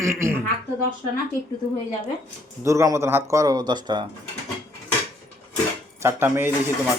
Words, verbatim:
হাত তো দশটা না, একটু তো হয়ে যাবে। দুর্গার মতন হাত করো দশটা। চারটা মেয়ে দিয়েছি তোমাকে।